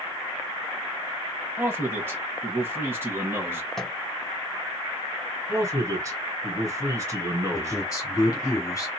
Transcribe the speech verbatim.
Off with it, it will freeze to your nose. Off with it, it will freeze to your nose. It gets good ears.